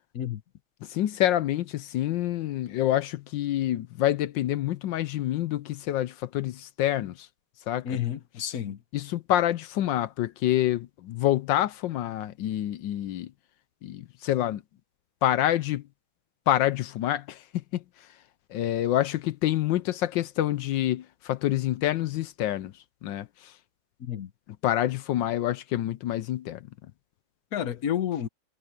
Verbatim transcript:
Uhum. Sinceramente, assim, eu acho que vai depender muito mais de mim do que, sei lá, de fatores externos, saca? Uhum. Sim. Isso parar de fumar, porque voltar a fumar e, e, e, sei lá, parar de parar de fumar, é, eu acho que tem muito essa questão de fatores internos e externos, né? Uhum. Parar de fumar eu acho que é muito mais interno, né? Cara, eu